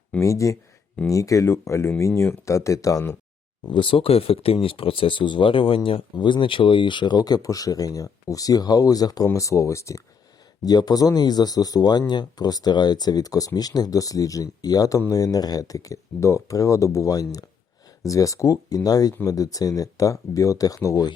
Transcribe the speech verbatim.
міді, нікелю, алюмінію та титану. Висока ефективність процесу зварювання визначила її широке поширення у всіх галузях промисловості. Діапазон її застосування простирається від космічних досліджень і атомної енергетики до приладобування, зв'язку і навіть медицини та біотехнологій.